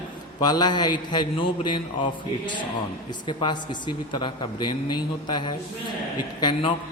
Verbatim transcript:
पहला है it has no brain of its on, इसके पास किसी भी तरह का ब्रेन नहीं होता है। It can not